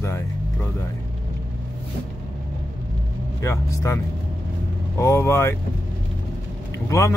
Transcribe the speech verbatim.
Daj, prodaj. Ja, stani. Ovaj, uglavnom